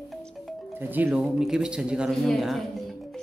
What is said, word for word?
Janji loh, Miki wis janji karo nyong ya.